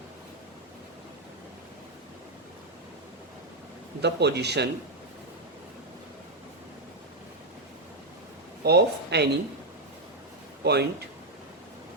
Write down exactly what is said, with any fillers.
the position of any point